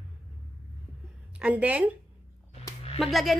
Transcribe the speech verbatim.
And then, maglagay